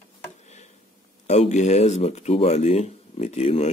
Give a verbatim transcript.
أو جهاز مكتوب عليه ميتين وعشرين.